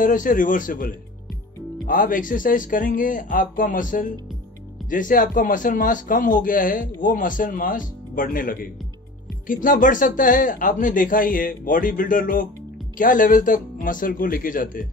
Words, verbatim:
तरह से रिवर्सिबल है। आप एक्सरसाइज करेंगे, आपका मसल, जैसे आपका मसल मास कम हो गया है वो मसल मास बढ़ने लगेगा। कितना बढ़ सकता है आपने देखा ही है, बॉडी बिल्डर लोग क्या लेवल तक मसल को लेके जाते हैं।